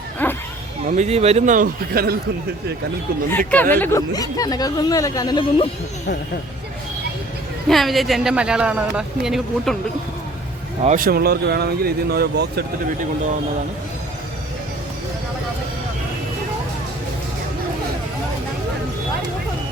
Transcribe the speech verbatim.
മമ്മിജി വരുന്നോ കനൽക്കുന്ന് കനൽക്കുന്ന് കനകക്കുന്നല്ല കനൽക്കുന്ന്. ഞാൻ വിചാരിച്ചു എൻ്റെ മലയാളമാണ് കേട്ടോ, ഇനി എനിക്ക് കൂട്ടുണ്ട്. ആവശ്യമുള്ളവർക്ക് വേണമെങ്കിൽ ഇതിൽ നിന്ന് ഓരോ ബോക്സ് എടുത്തിട്ട് വീട്ടിൽ കൊണ്ടുപോകാവുന്നതാണ്.